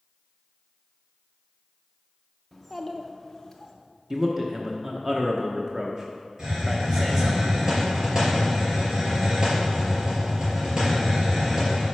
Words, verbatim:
He looked at him with unutterable reproach, and tried to say something.